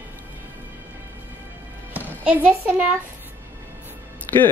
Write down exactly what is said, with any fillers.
Is this enough?